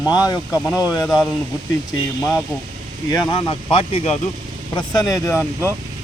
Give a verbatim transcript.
మా యొక్క మనోవేదాలను గుర్తించి మాకు ఈయన నాకు పార్టీ కాదు ప్రెస్ అనే దాంట్లో